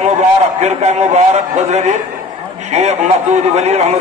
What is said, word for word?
मुबारक फिरका मुबारक हजरत शेख मसूद वली रहमत